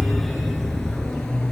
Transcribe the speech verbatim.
(no speech)